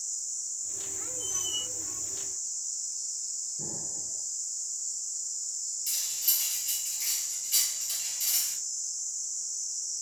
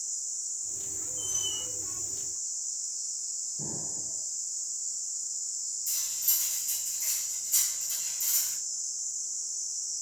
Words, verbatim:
(no speech)